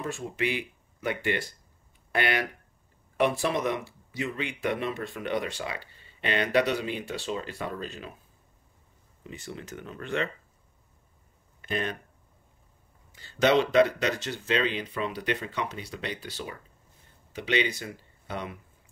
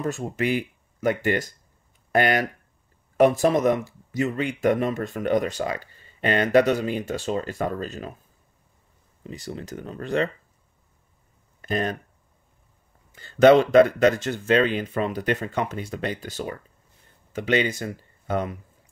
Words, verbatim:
numbers would be like this, and on some of them you read the numbers from the other side, and that doesn't mean the sword is not original. Let me zoom into the numbers there, and that that that is just varying from the different companies that made the sword. The blade isn't um,